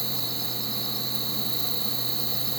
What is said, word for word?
(no speech)